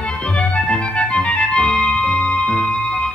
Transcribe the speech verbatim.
(no speech)